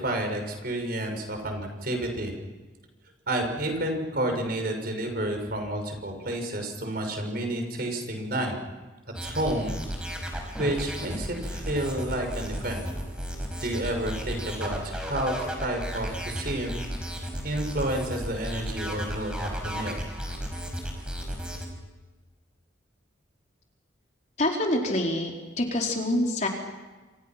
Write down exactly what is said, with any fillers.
an experience of an activity. I've even coordinated delivery from multiple places to match a mini tasting night at home, which makes it feel like an event. Do you ever think about how the type of cuisine influences the energy or mood of the meal? Definitely, the cuisine set